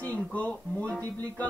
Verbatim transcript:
cinco multiplicado